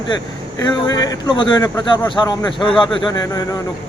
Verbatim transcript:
એટલો બધો એને પ્રચારમાં સારો અમને સહયોગ આપ્યો છે અને એનો એનો